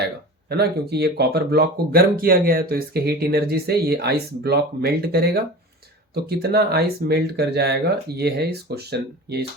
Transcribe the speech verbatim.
है ना, क्योंकि ये कॉपर ब्लॉक को गर्म किया गया है तो इसके हीट एनर्जी से ये आइस ब्लॉक मेल्ट करेगा। तो कितना आइस मेल्ट कर जाएगा ये है इस क्वेश्चन, ये इस